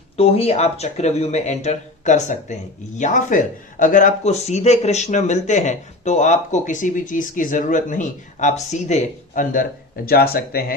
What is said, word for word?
तो ही आप चक्रव्यूह में एंटर कर सकते हैं। या फिर अगर आपको सीधे कृष्ण मिलते हैं तो आपको किसी भी चीज की जरूरत नहीं, आप सीधे अंदर जा सकते हैं।